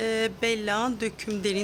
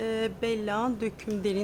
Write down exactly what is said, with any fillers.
Bella döküm derin